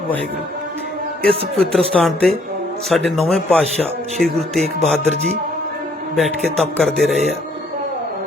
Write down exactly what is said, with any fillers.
ਵਾਹਿਗੁਰੂ। ਇਸ ਪਵਿੱਤਰ ਸਥਾਨ ਤੇ ਸਾਡੇ ਨੌਵੇਂ ਪਾਤਸ਼ਾਹ ਸ੍ਰੀ ਗੁਰੂ ਤੇਗ ਬਹਾਦਰ ਜੀ ਬੈਠ ਕੇ ਤਪ ਕਰਦੇ ਰਹੇ ਆ।